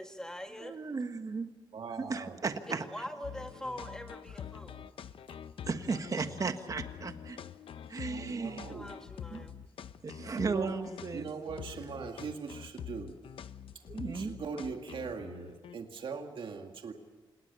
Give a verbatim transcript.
Messiah. Wow. Why would that phone ever be a phone? Shalom, Shemaya. You know what, Shemaya? Here's what you should do. Mm-hmm. You should go to your carrier and tell them to